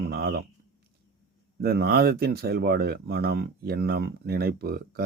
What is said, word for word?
நாதம். இந்த நாதத்தின் செயல்பாடு மனம், எண்ணம், நினைப்பு,